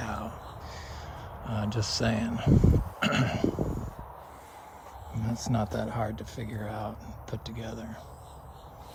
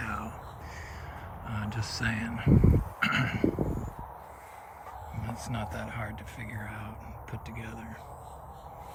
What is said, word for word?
Ow. Uh, just saying. It's not that hard to figure out and put together.